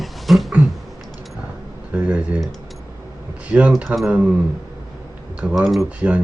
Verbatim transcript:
저희가 이제 귀환 타는 그 말로 귀환이